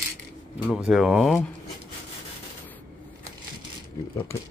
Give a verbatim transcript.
눌러보세요. 이렇게